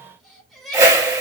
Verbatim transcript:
(no speech)